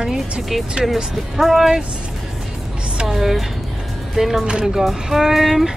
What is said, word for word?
I need to get to Mister Price, so then I'm gonna go home.